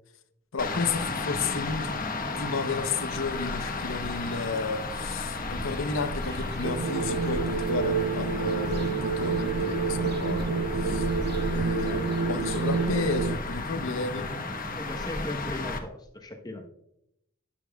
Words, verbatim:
Però questo forse l'ultima vera stagione di uscita del del dominante contro il playoff fisico, in particolare al ritorno delle un po' di sovrappeso, un po' di problemi. E da sempre il primo posto, Shakira.